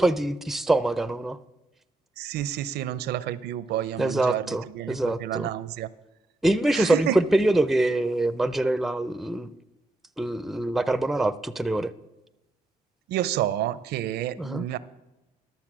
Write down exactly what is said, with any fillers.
poi ti, ti stomacano, no? Sì, sì, sì, non ce la fai più poi a mangiarli, ti Esatto, viene proprio la esatto. nausea. E invece sono in quel periodo che mangerei la, l- la carbonara tutte le ore. Io so che Ah,